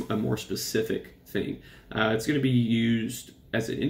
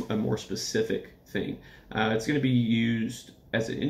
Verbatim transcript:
a more specific thing. Uh, it's going to be used as an